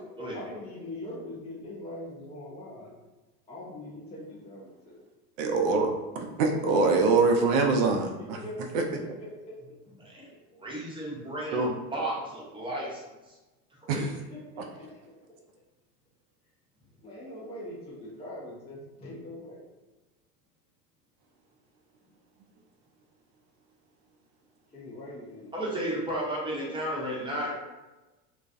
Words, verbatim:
Go ahead. I believe New York just get their license online. I don't believe it take the time it took. They order, or they order it from Amazon. Raisin Bran box of license. Man, ain't no way they took the driver's test. Ain't no way. I'm gonna tell you the problem I've been encountering, not